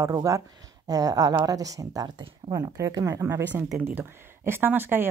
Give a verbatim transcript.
arrugar eh, a la hora de sentarte. Bueno, creo que me, me habéis entendido. Esta mascarilla